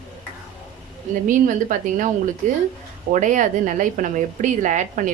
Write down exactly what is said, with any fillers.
இந்த மீன் வந்து பார்த்திங்கன்னா உங்களுக்கு உடையாது நல்லா. இப்போ நம்ம எப்படி இதில் ஆட் பண்ணி